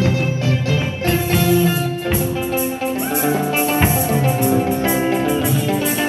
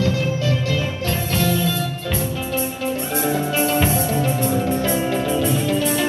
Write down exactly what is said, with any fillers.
(no speech)